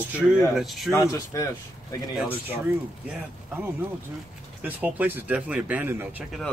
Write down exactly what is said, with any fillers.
That's true. Yeah. That's true. Not just fish. They can eat that's other stuff. That's true. Yeah. I don't know, dude. This whole place is definitely abandoned, though. Check it out.